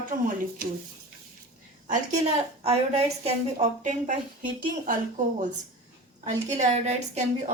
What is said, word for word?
molecule. Alkyl iodides can be obtained by heating alcohols. Alkyl iodides can be